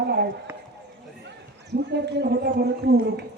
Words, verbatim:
सुंदर खेळ होता, परंतु